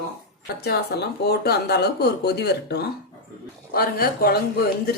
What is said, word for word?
பச்சை வாசம்லாம் போட்டு அந்த அளவுக்கு ஒரு கொதி வரட்டும். பாருங்கள், குழம்பு வெந்துருச்சு.